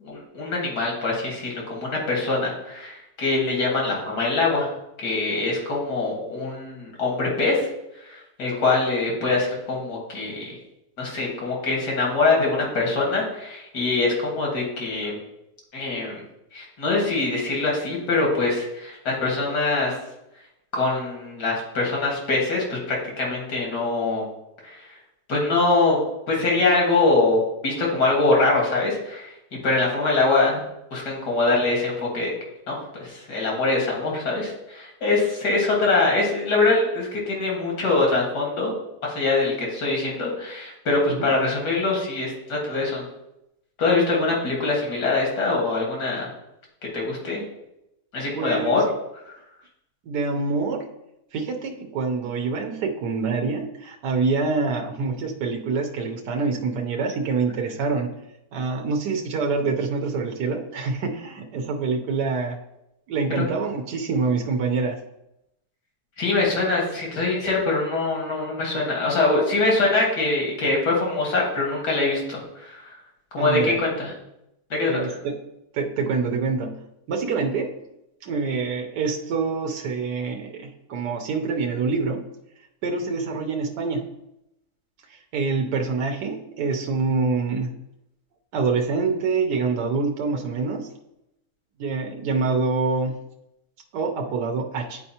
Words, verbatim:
un, un animal, por así decirlo, como una persona que le llaman la forma del agua, que es como un hombre pez, el cual eh, puede hacer como que, no sé, como que se enamora de una persona y es como de que, eh, no sé si decirlo así, pero pues las personas con las personas peces, pues prácticamente no, pues no, pues sería algo visto como algo raro, ¿sabes? Y pero en la forma del agua buscan como darle ese enfoque de que, no, pues el amor es amor, ¿sabes? Es, es otra, es, la verdad es que tiene mucho trasfondo, más allá del que te estoy diciendo, pero pues para resumirlo, sí es, trata de eso. ¿Tú has visto alguna película similar a esta o alguna que te guste? Así como de amor. Pues de amor, fíjate que cuando iba en secundaria había muchas películas que le gustaban a mis compañeras y que me interesaron. Ah, no sé si has escuchado hablar de Tres metros sobre el cielo. Esa película le Pero encantaba muchísimo a mis compañeras. sí me suena, si te soy sincero, pero no, no, no me suena. O sea, sí me suena que, que fue famosa, pero nunca la he visto. ¿Cómo Ah, de qué mira, cuenta? ¿De qué pues trata? te, te- te cuento, te cuento. Básicamente, eh, esto se, como siempre, viene de un libro, pero se desarrolla en España. El personaje es un adolescente, llegando a adulto más o menos, lle- llamado o apodado H.